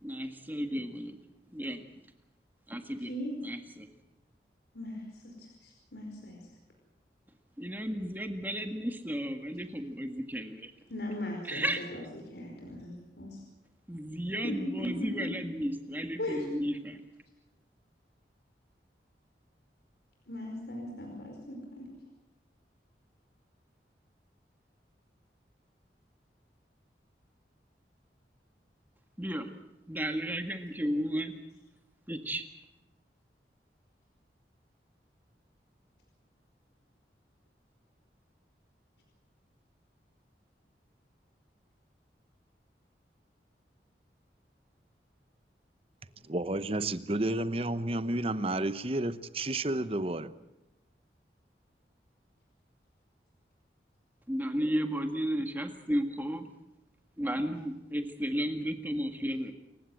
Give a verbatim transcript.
Master Governor. Yeah. Master Governor. Master. Master. اینا زیاد بلد نیست ولی خب بازی کرده. نه من زیاد بازی بلد نیست ولی خب میفهم. بیا دلغکم که اومد هیچ واقعا نسید دو دقیقه میام میام میبینم معرکی گرفت چی شده دوباره نه یه بازی نشستیم خب من استعلام دو تا مافیا دارم